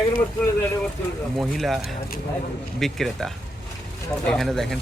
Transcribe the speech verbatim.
মহিলা বিক্রেতা এখানে দেখেন